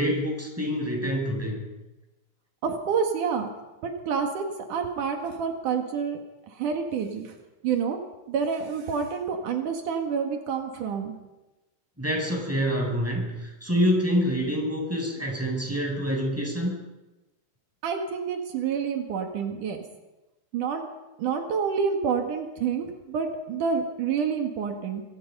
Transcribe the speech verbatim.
great books being written today. Of course, yeah, but classics are part of our culture heritage. You know, they're important to understand where we come from. That's a fair argument. So you think reading book is essential to education? I think it's really important, yes. Not not the only important thing, but the really important.